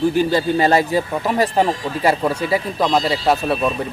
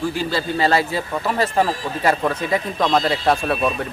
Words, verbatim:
দুই দিনব্যাপী মেলায় যে প্রথম স্থান অধিকার করেছে এটা কিন্তু আমাদের একটা আসলে গর্বের